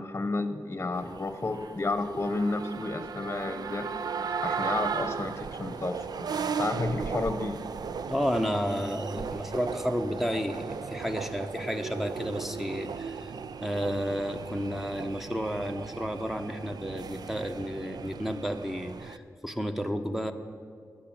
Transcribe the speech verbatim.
محمد يعني رفض يعرف هو من نفسه يقسم أجزاء عشان يعرف أصلا يكتب في المتوسط. عارف الحوارات دي؟ اه انا مشروع التخرج بتاعي في حاجه شا... في حاجه شبه كده، بس آه كنا المشروع المشروع عباره عن ان احنا بنت... بنتنبأ بخشونه الركبه